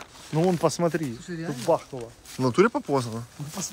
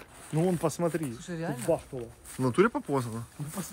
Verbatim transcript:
Ну вон, посмотри. Слушай, тут бахнуло. В натуре попозало?